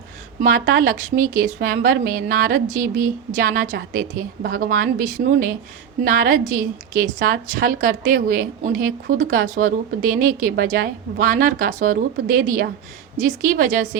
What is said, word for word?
माता लक्ष्मी के स्वयंवर में नारद जी भी जाना चाहते थे। भगवान विष्णु ने नारद जी के साथ छल करते हुए उन्हें खुद का स्वरूप देने के बजाय वानर का स्वरूप दे दिया, जिसकी वजह से